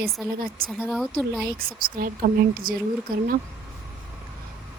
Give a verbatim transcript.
कैसा लगा, अच्छा लगा हो तो लाइक सब्सक्राइब कमेंट ज़रूर करना।